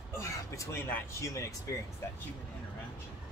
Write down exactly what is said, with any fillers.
uh, between that human experience, that human interaction.